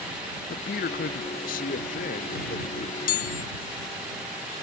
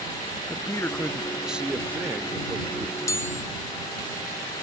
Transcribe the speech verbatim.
Peter couldn't see a thread that wasn't being cut.